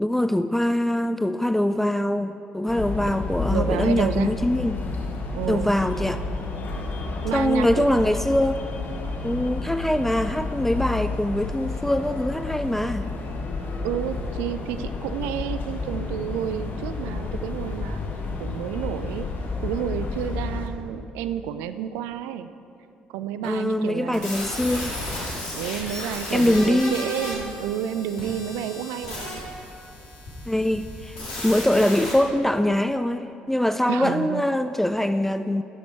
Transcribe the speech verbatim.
Đúng rồi, thủ khoa thủ khoa đầu vào, thủ khoa đầu vào của Đầu Học viện vào Âm hay nhạc đầu Thành phố Hồ ra? Chí Minh. Đầu Ồ, vào chị ạ. mà Xong nói nhạc chung là ngày xưa ừm, hát hay mà, hát mấy bài cùng với Thu Phương các thứ hát hay mà. ừ thì thì chị cũng nghe Thanh Tùng từ hồi trước mà, từ cái hồi mà kiểu mới nổi ấy, từ cái hồi chưa ra Em của ngày hôm qua ấy, có mấy Ờ, bài như mấy kiểu cái bài là từ ngày xưa. ừ, mấy bài kiểu Em đừng đừng đến đi. trễ, ừ em đừng đi, mấy bài cũng hay mà. Hay. Mỗi tội là bị phốt đạo nhái rồi. Nhưng mà xong vẫn ờ, trở thành ờ,